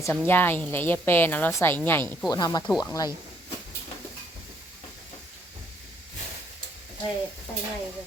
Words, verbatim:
สำยายเลยยายแปรนะเราใส่ใหญ่พวกทำมาถ่วงอะไรใส่ใส่ใหญ่เลย